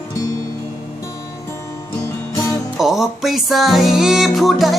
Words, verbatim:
ออกไปใส่ผู้ใด